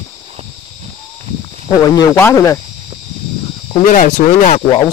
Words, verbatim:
Ôi nhiều quá thế này. Không biết là suối nhà của ông